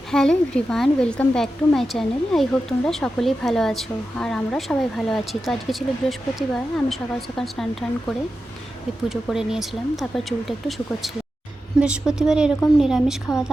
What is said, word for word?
Hello everyone, welcome back to my channel. I hope তোমরা সকলেই ভালো আছো আর আমরা সবাই ভালো আছি। তো আজকে ছিল বৃহস্পতিবার, আমি সকাল সকাল স্নান টান করে পুজো করে নিয়েছিলাম, তারপর চুলটা একটু শুকোচ্ছিলাম। বৃহস্পতিবার এরকম নিরামিষ খাওয়া